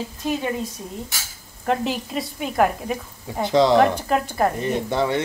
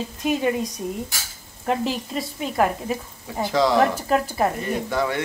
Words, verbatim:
मेथी जड़ी सी कड्डी क्रिस्पी करके देखो करच करच कर रही है।